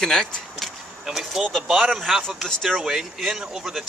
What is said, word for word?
Connect, and we fold the bottom half of the stairway in over the